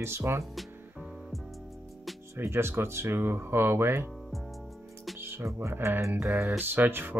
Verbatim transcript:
this one. So you just go to Huawei so and uh, search for